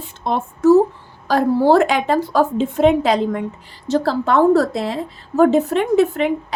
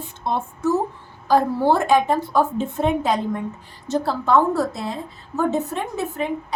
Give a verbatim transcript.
of two और more atoms of different element। जो compound होते हैं वो डिफरेंट डिफरेंट